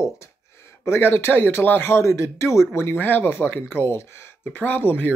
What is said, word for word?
But I got to tell you, it's a lot harder to do it when you have a fucking cold. The problem here